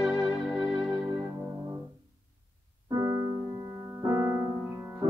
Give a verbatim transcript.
(no speech)